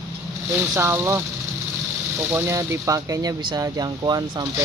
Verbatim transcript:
Insya Allah pokoknya dipakainya bisa jangkauan sampai